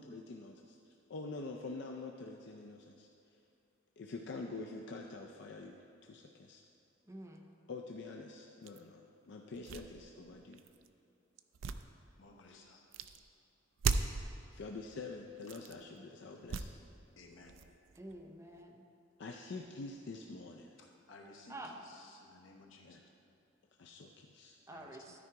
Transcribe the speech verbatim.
tolerating nonsense. Oh, no, no, from now I'm not tolerating any nonsense. If you can't go, if you can't, I'll fire you. Two seconds. Mm. Oh, to be honest, no, no, no. My patience is overdue. More grace, sir. If you have been serving, the Lord shall bless. I'll bless. Amen. Amen. I see keys this morning. I receive ah. keys in the name of Jesus. I saw keys. I receive.